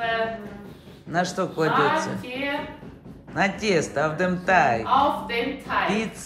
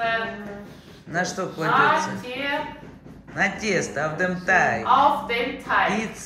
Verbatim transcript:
На что кладется? На тесто, auf dem Teig. Auf dem Teig.